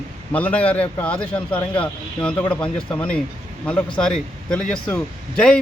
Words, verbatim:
మల్లన్న గారి యొక్క ఆదేశానుసారంగా మేమంతా కూడా పనిచేస్తామని మరొకసారి తెలియజేస్తూ జై